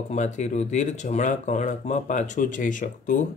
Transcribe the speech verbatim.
માંથી રુધિર જમણા કર્ણકમાં પાછું જઈ શકતું